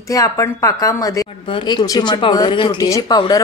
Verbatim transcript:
इथे आपण पाकामध्ये एक चिमूट पावडर घेतली, पावडर